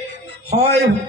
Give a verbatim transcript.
হয়